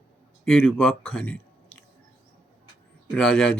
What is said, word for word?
এর উপাখ্যানে রাজা